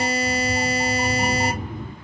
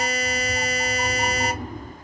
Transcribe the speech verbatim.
(no speech)